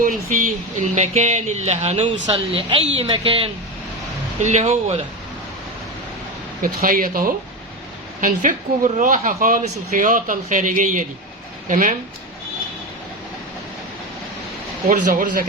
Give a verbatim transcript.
في المكان اللي هنوصل لأي مكان اللي هو ده متخيط اهو. هنفكه بالراحة خالص الخياطة الخارجية دي، تمام، غرزة غرزة